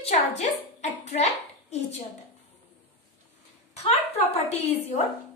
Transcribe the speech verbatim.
charges attract each other. Third property is your